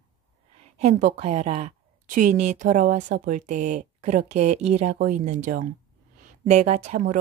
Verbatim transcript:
행복하여라. 주인이 돌아와서 볼 때에 그렇게 일하고 있는 종. 내가 참으로